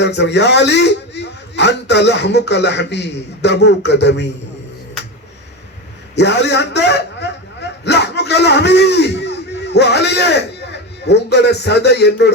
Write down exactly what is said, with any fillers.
Ya Ali, anta lahmuka lahmi, damuka dami. Ya Ali, anta lahmuka lahmi. O Ali, உங்களோட சதை என்னோட